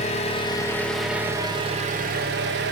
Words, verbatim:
(no speech)